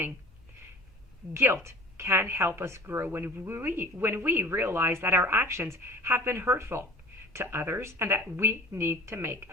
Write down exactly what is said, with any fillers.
Guilt can help us grow when we, when we realize that our actions have been hurtful to others and that we need to make